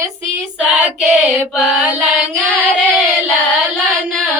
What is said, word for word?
शीशा के पलंग रे ललन